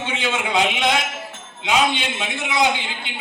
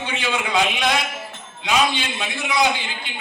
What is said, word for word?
அல்ல. நாம் ஏன் மனிதர்களாக இருக்கின்ற